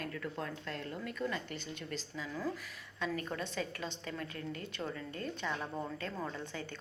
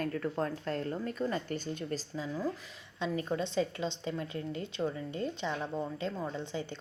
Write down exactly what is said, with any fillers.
Ninety two point ఫైవ్లో మీకు నెక్లెస్లు చూపిస్తున్నాను. అన్నీ కూడా సెట్లు వస్తాయన్నమాట అండి. చూడండి చాలా బాగుంటాయి మోడల్స్ అయితే.